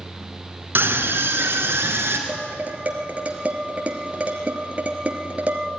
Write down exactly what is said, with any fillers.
(no speech)